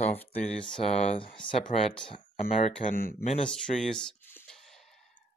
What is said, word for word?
of these uh, separate American ministries.